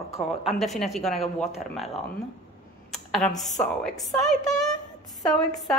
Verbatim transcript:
called, I'm definitely gonna go watermelon. And I'm so excited, so excited.